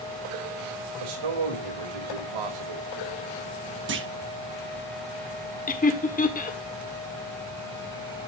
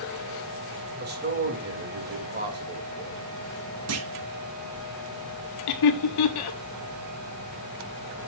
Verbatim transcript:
The snow ocean, which is impossible to carry.